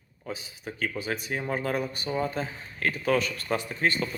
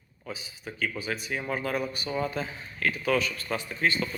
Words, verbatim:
Ось в такій позиції можна релаксувати. І для того, щоб скласти крісло,